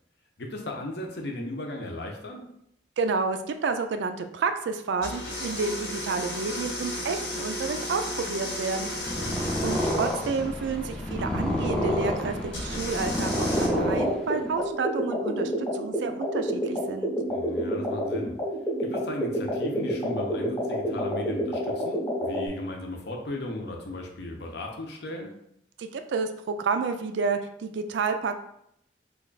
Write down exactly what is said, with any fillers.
Gibt es da Ansätze, die den Übergang erleichtern? Genau, es gibt da sogenannte Praxisphasen, in denen digitale Medien im echten Unterricht ausprobiert werden. Trotzdem fühlen sich viele angehende Lehrkräfte im Schulalltag oft nicht ein, weil Ausstattung und Unterstützung sehr unterschiedlich sind. Hm, ja, das macht Sinn. Gibt es da Initiativen, die schon beim Einsatz digitaler Medien unterstützen, wie gemeinsame Fortbildungen oder zum Beispiel Beratungsstellen? Die gibt es Programme wie der Digitalpakt